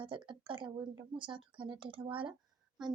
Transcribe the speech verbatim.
ከተቀቀለ ወይም ደግሞ እሳቱ ከነደደ በኋላ